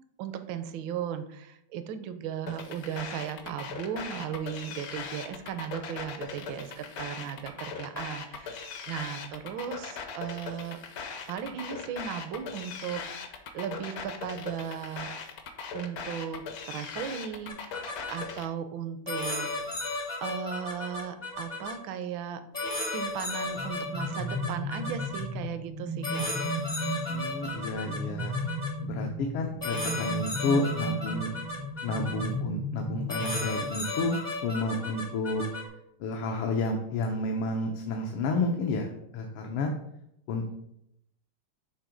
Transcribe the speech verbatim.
Untuk pensiun, itu juga udah saya tabung melalui BPJS kan ada tuh ya, BPJS Ketenagakerjaan. Nah terus, eee, paling ini sih nabung untuk lebih kepada untuk travelling atau untuk, eee, apa, kayak simpanan untuk masa depan aja sih, kayak gitu sih, Kak. Mmm, iya iya. Berarti kan, eee, Kakaknya itu nabung nabung un nabung tabungan itu cuma untuk, eee, hal-hal yang yang memang senang-senang mungkin ya? Eee, karena un